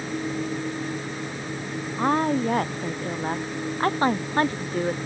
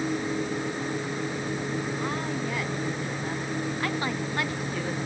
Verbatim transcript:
Ah, yes, said Caleb. I find plenty to do with